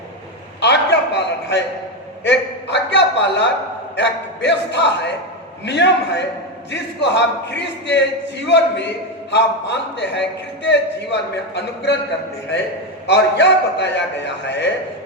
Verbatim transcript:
आज्ञा पालन है। एक आज्ञा पालन एक व्यवस्था है, नियम है, जिसको हम ख्रीस्तीय जीवन में हम मानते हैं, ख्रीस्तीय जीवन में अनुग्रह करते हैं। और यह बताया गया है